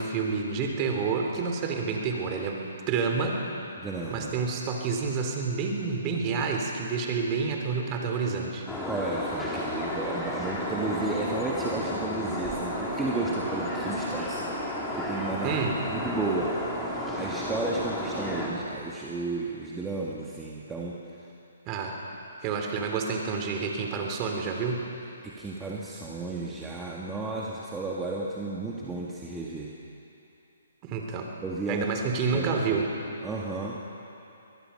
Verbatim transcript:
filme de terror, que não seria bem terror, ele é drama, drama. Mas tem uns toquezinhos assim bem, bem reais que deixa ele bem aterrorizante. Qual é o filme? É realmente eu acho que eu dizer assim, por que ele gostou pelo filme de história? Porque tem uma narrativa hum. muito boa. As histórias conquistam eles, os, os, os dramas, assim, então... Ah, eu acho que ele vai gostar então de Requiem para um Sonho, já viu? Requiem para um Sonho, já. Nossa, você falou agora, é um filme muito bom de se rever. Então, ainda mais com quem nunca viu. Aham. Uhum.